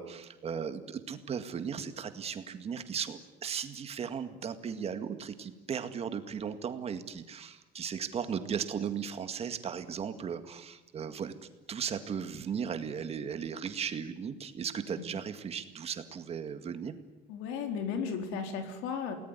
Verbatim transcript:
euh, d'où peuvent venir ces traditions culinaires qui sont si différentes d'un pays à l'autre et qui perdurent depuis longtemps et qui, qui s'exportent. Notre gastronomie française, par exemple, euh, voilà, d'où ça peut venir, elle est, elle est, elle est riche et unique. Est-ce que tu as déjà réfléchi d'où ça pouvait venir? Ouais, mais même je le fais à chaque fois.